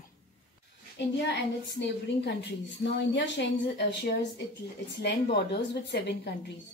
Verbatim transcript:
India and its neighbouring countries. Now India shares, uh, shares it, its land borders with seven countries.